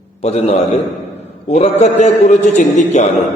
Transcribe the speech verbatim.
പതിനാല് ഉറക്കത്തെക്കുറിച്ച് ചിന്തിക്കാനും